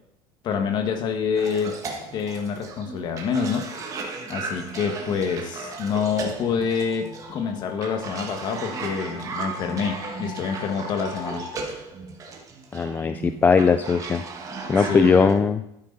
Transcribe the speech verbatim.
pero al menos ya salí de, de una responsabilidad menos, ¿no? Así que pues no pude comenzarlo la semana pasada porque me enfermé y estuve enfermo toda la semana. Ah, no, ahí sí paila, socio. No, sí. Pues yo